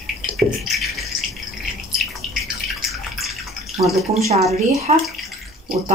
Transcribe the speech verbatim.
ما بدكمش على الريحة